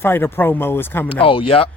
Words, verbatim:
Fighter promo is coming out. Oh, yeah.